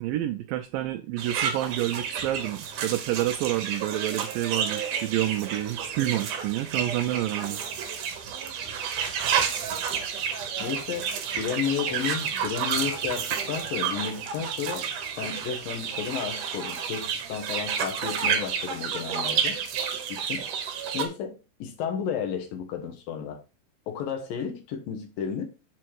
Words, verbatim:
Ne bileyim birkaç tane videosunu falan görmek isterdim. Ya da pedere sorardım böyle böyle bir şey var mı, biliyor mu diye. Hiç duymamıştım ya. Şu an senden öğrendim. Neyse, Güvenliğe benim, Güvenliğe yaptıktan sonra, dinledikten sonra ben resmen bir kadına aşık oldum. Facebook'tan falan takip etmeye başladım o dönemlerde. Neyse, İstanbul'a yerleşti bu kadın sonra. O kadar sevdi ki Türk müziklerini.